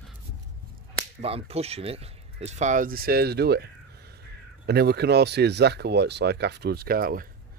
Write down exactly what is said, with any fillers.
but I'm pushing it as far as the says do it. And then we can all see exactly what it's like afterwards, can't we?